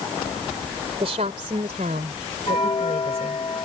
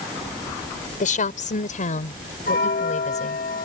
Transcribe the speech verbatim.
The shops in the town were equally busy.